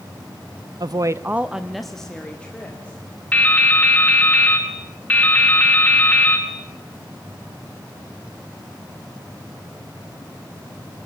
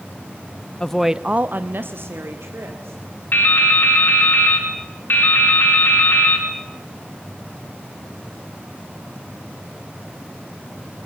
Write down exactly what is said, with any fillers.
Avoid all unnecessary trips.